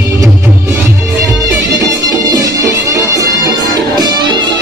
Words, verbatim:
(no speech)